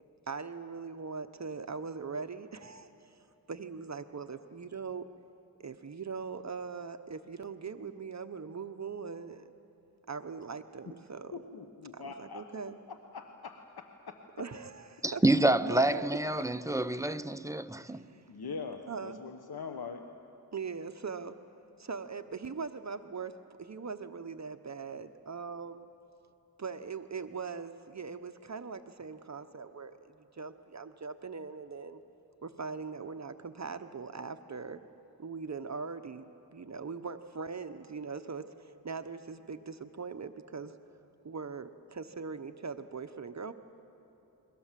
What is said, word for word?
I didn't really want to, I wasn't ready. But he was like, well, if you don't, if you don't, uh, if you don't get with me, I'm going to move on. I really liked him, so I was like, okay. You got blackmailed into a relationship? Yeah, uh, that's what it sounds like. Yeah, so, so, it, but he wasn't my worst, he wasn't really that bad. Um, but it, it was, yeah, it was kind of like the same concept where you jump, I'm jumping in and then we're finding that we're not compatible after we done already, you know, we weren't friends, you know, so it's, now there's this big disappointment because we're considering each other boyfriend and girl,